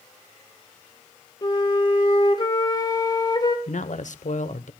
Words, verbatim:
Do not let us spoil or